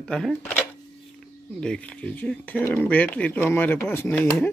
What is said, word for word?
है, देख लीजिए। खैर बैटरी तो हमारे पास नहीं है,